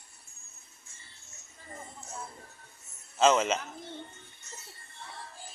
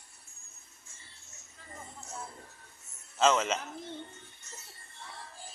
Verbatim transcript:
Ah, wala.